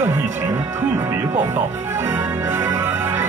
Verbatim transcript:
疫情特别报道。